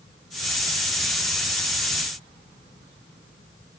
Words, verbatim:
(no speech)